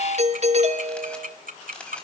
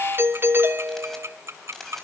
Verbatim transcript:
(no speech)